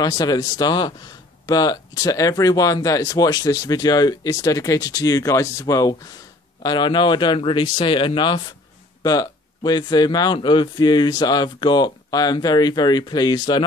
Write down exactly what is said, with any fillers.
I said at the start, but to everyone that's watched this video, it's dedicated to you guys as well. And I know I don't really say it enough, but with the amount of views that I've got, I am very, very pleased. I know